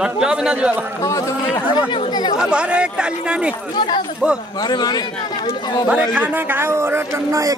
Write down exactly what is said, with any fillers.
क्या बिना जो भरे एक ताली नानी भरे भरे भरे खाना खाओ र टन्न